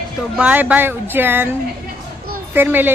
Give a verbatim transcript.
तो bye bye Ujjain, फिर मिले।